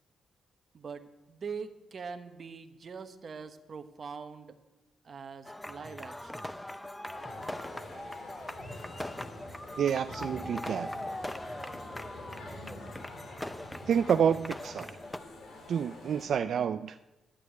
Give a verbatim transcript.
but they can be just as profound as live action. They absolutely can. Think about Pixar, too, Inside Out.